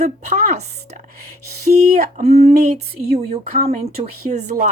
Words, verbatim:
the past. He meets you, you come into his life.